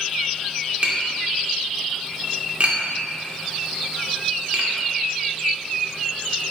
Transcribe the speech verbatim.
(no speech)